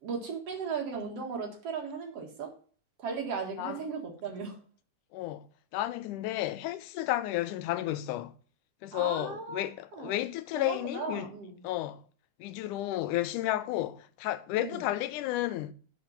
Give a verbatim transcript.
너 취미생활 그냥 운동으로 특별하게 하는 거 있어? 달리기 아직 할 나, 생각 없다며. 어, 나는 근데 헬스장을 열심히 다니고 있어. 그래서 아, 웨, 웨이트 트레이닝 유- 그렇구나. 음. 어, 위주로 열심히 하고 다, 외부 달리기는